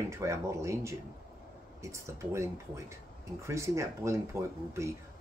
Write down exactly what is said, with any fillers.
To our model engine, it's the boiling point. Increasing that boiling point will be